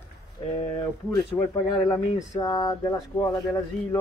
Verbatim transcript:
eh, oppure ci vuoi pagare la mensa della scuola, dell'asilo,